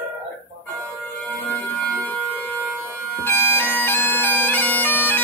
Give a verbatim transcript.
(no speech)